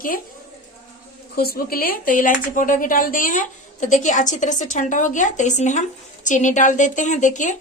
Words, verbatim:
देखिए खुशबू के लिए तो इलायची पाउडर भी डाल दिए हैं। तो देखिए अच्छी तरह से ठंडा हो गया तो इसमें हम चीनी डाल देते हैं। देखिए